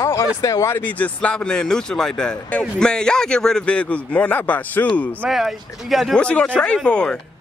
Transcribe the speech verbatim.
I don't understand why they be just slapping it in neutral like that. Man, y'all get rid of vehicles more, not buy shoes. Man, you gotta do what you gonna trade for?